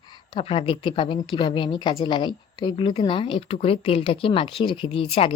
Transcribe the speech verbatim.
তো আপনারা দেখতে পাবেন কিভাবে আমি কাজে লাগাই। তো এগুলোতে না একটু করে তেলটাকে মাখিয়ে রেখে দিয়েছি আগে